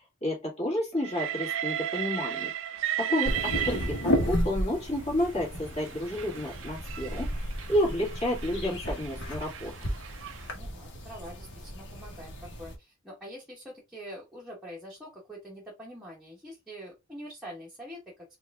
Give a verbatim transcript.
И это тоже снижает риск недопонимания. Такой вот открытый подход, он очень помогает создать дружелюбную атмосферу и облегчает людям совместную работу. Ну, ты права, действительно помогает такое. Ну, а если все-таки уже произошло какое-то недопонимание, есть ли универсальные советы, как